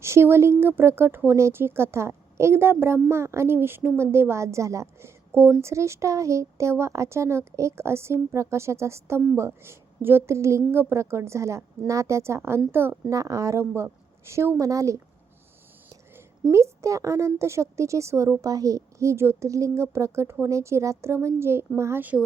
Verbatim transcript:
शिवलिंग प्रकट होण्याची कथा. एकदा ब्रह्मा आणि विष्णूमध्ये वाद झाला, कोण श्रेष्ठ आहे. तेव्हा अचानक एक असीम प्रकाशाचा स्तंभ, ज्योतिर्लिंग प्रकट झाला. ना त्याचा अंत ना आरंभ. शिव म्हणाले, मीच त्या अनंत शक्तीचे स्वरूप आहे. ही ज्योतिर्लिंग प्रकट होण्याची रात्र म्हणजे महाशिव